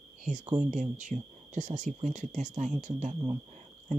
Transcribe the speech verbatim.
He's going there with you, just as he went with Esther into that room. And